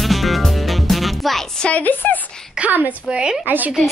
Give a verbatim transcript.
Right, so this is Karma's room, as you can